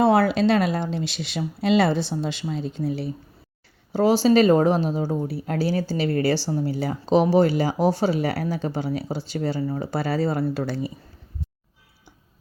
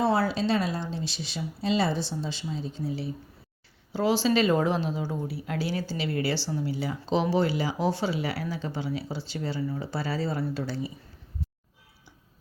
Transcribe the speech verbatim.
All എന്താണ് എല്ലാവരുടെയും വിശേഷം? എല്ലാവരും സന്തോഷമായിരിക്കുന്നില്ലേ? റോസിൻ്റെ ലോഡ് വന്നതോടുകൂടി അടിയനത്തിൻ്റെ വീഡിയോസ് ഒന്നുമില്ല, കോംബോ ഇല്ല, ഓഫറില്ല എന്നൊക്കെ പറഞ്ഞ് കുറച്ച് പേർ എന്നോട് പരാതി പറഞ്ഞു തുടങ്ങി.